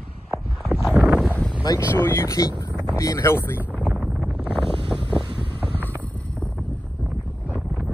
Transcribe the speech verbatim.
Make sure you keep being healthy.